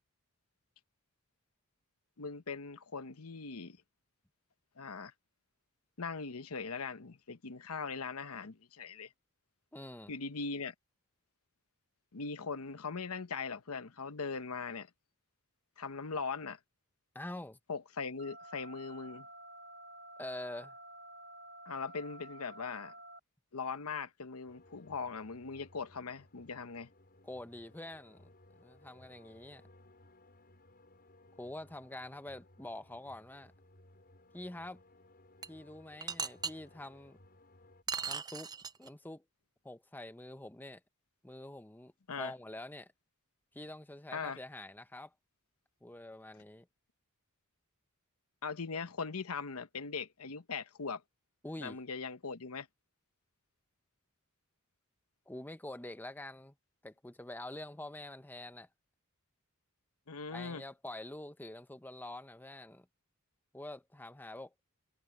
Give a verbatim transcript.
มึงเป็นคนที่ อ่า นั่งอยู่เฉยๆแล้วกันไปกินข้าวในร้านอาหารอยู่เฉยๆเลยอยู่ดีๆเนี่ยมีคนเขาไม่ตั้งใจหรอกเพื่อนเขาเดินมาเนี่ยทำน้ำร้อนอ่ะอ้าวหกใส่มือใส่มือมึงเออเอาแล้วเป็นเป็นแบบว่าร้อนมากจนมือมึงผุพองอ่ะมึงมึงจะโกรธเขาไหมมึงจะทำไงโกรธดีเพื่อนทำกันอย่างนี้อ่ะกูก็ทำการถ้าไปบอกเขาก่อนว่าพี่ครับพี่รู้ไหมพี่ทำน้ำซุปน้ำซุปหกใส่มือผมเนี่ยมือผมพองหมดแล้วเนี่ยพี่ต้องชดใช้ค่าเสียหายนะครับพูดประมาณนี้เอาทีเนี้ยคนที่ทำเนี่ยเป็นเด็กอายุแปดขวบอุ้ยมึงจะยังโกรธอยู่ไหมกูไม่โกรธเด็กแล้วกันแต่กูจะไปเอาเรื่องพ่อแม่มันแทนอ่ะไอ้จะปล่อยลูกถือน้ำซุปร้อนๆนะเพื่อนกูก็ถามหาบอก